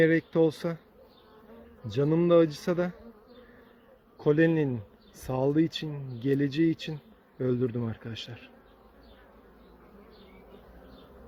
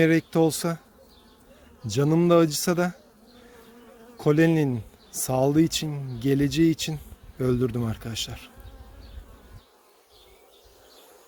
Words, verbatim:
Gerek de olsa, canım da acısa da koloninin sağlığı için, geleceği için öldürdüm arkadaşlar.